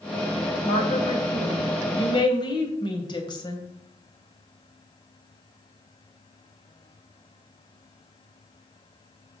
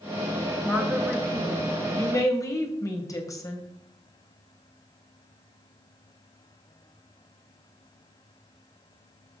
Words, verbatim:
Margaret repeated. "You may leave me, Dixon."